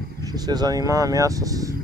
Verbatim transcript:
Și se zanímá, já se